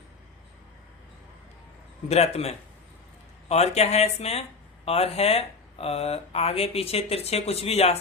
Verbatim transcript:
व्रत में। और क्या है इसमें, और है आ, आगे पीछे तिरछे कुछ भी जा